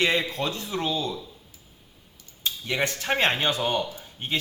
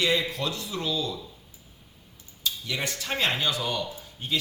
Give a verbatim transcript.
얘 거짓으로 얘가 시참이 아니어서 이게